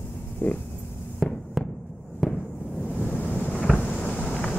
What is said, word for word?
Hmm.